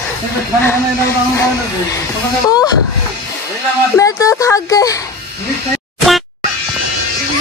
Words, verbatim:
मैं तो थक गई।